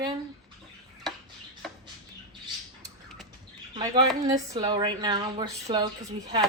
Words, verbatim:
My garden is slow right now. We're slow because we had